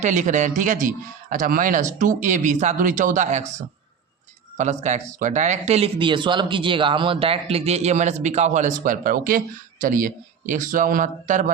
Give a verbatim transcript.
लिख रहे हैं, ठीक है जी। अच्छा माइनस टू ए बी सात दूनी चौदह एक्स प्लस का एक्स स्क्वायर डायरेक्ट लिख दिए, सॉल्व कीजिएगा। हम डायरेक्ट लिख दिए ए माइनस बी का होल स्क्वायर पर। ओके चलिए एक सौ उनहत्तर